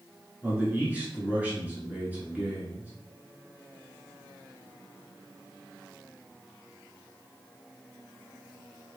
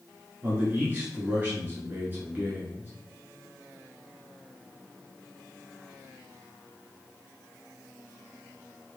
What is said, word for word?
On the east, the Russians had made some gains.